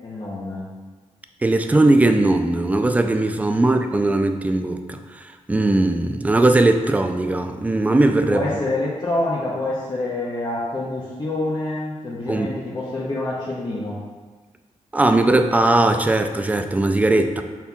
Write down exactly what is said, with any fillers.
E non. Elettronica e non, una cosa che mi fa male quando la metto in bocca. Mm, una cosa elettronica. Mm, a me Può verrebbe essere elettronica, può essere a combustione, semplicemente ti un... può servire un accendino. Ah, mi pre- ah, certo, certo, una sigaretta.